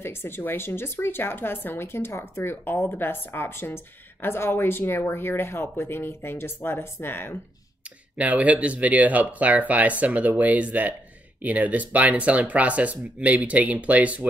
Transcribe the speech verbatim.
situation, just reach out to us and we can talk through all the best options. As always, you know, we're here to help with anything. Just let us know. Now, we hope this video helped clarify some of the ways that, you know, this buying and selling process may be taking place with